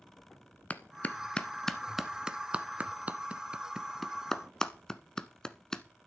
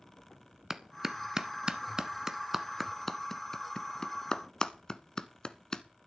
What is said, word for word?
(no speech)